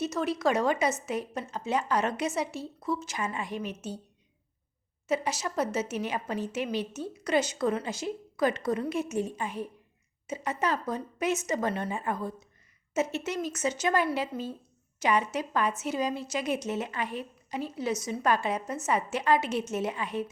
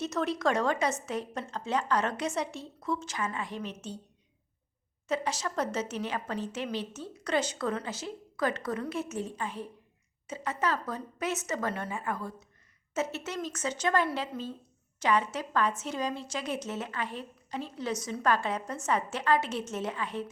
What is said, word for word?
ती थोडी कडवट असते, पण आपल्या आरोग्यासाठी खूप छान आहे मेथी. तर अशा पद्धतीने आपण इथे मेथी क्रश करून अशी कट करून घेतलेली आहे. तर आता आपण पेस्ट बनवणार आहोत. तर इथे मिक्सरच्या भांड्यात मी चार ते पाच हिरव्या मिरच्या घेतलेल्या आहेत आणि लसूण पाकळ्या पण सात ते आठ घेतलेल्या आहेत.